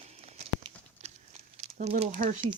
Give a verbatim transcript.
the little Hershey's